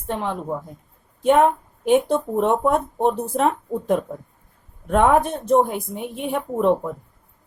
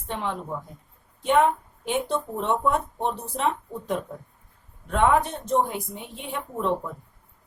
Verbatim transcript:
इस्तेमाल हुआ है। क्या? एक तो पूर्व पद और दूसरा उत्तर पद। राज जो है इसमें ये है पूर्व पद,